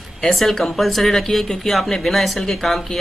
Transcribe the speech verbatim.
S L compulsory रखिए क्योंकि आपने बिना एस एल के काम किया